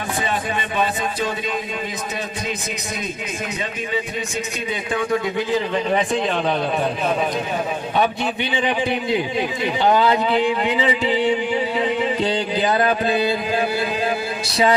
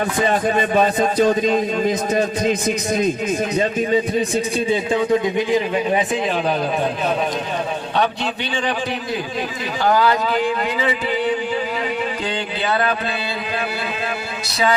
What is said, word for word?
से आखिर में बासठ चौधरी मिस्टर थ्री सिक्सटी। जब भी मैं थ्री सिक्सटी देखता हूँ तो डिविलियर वैसे याद आ जाता है। अब जी विनर ऑफ टीम जी, आज की विनर टीम के ग्यारह प्लेयर